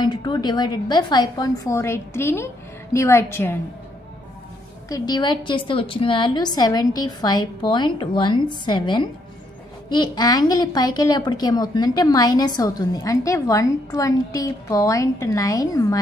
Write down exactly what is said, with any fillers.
Two divided by five point four eight త్రీని divide చేయండి. Divide చేస్తే వచ్చిన value seventy five point one seven. ఈ యాంగిల్ పైకి వెళ్ళేప్పటికి ఏమవుతుందంటే మైనస్ అవుతుంది, అంటే వన్ ట్వంటీ పాయింట్ నైన్